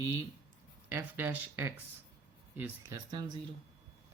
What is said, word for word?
f dash x is less than zero.